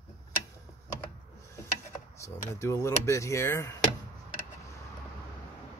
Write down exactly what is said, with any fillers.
So I'm going to do a little bit here.